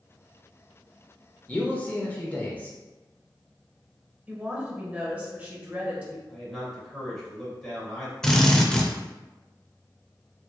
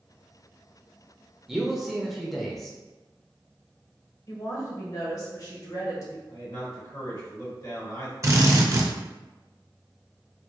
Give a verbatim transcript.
You will see in a few days. She wanted to be noticed, but she dreaded to be. I had not the courage to look down either.